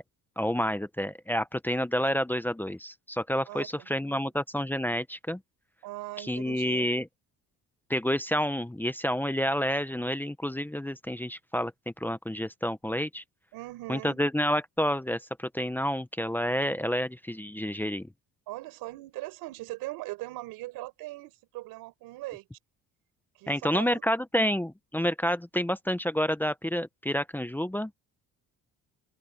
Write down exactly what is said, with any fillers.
ou mais até. É, a proteína dela era dois a dois. Só que ela foi Ah, sofrendo uma mutação genética ah, entendi. que pegou esse A um. E esse A um, ele é alérgeno. Ele, inclusive, às vezes tem gente que fala que tem problema com digestão com leite. Muitas Uhum. vezes não é a lactose, é essa proteína A um, que ela é, ela é difícil de digerir. Olha só, interessante. Você tem uma, eu tenho uma amiga que ela tem esse problema com leite, que É, então no fala que. mercado tem, no mercado tem bastante agora da pira, piracanjuba